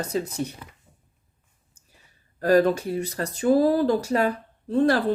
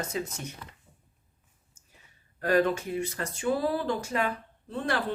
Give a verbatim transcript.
celle-ci. Euh, donc l'illustration, donc là, nous n'avons